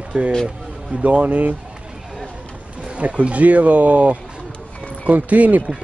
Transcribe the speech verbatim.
idonei. Ecco il giro continui,